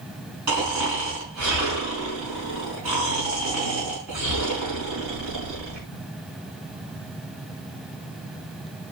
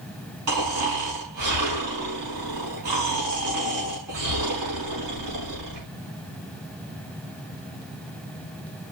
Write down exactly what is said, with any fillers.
(no speech)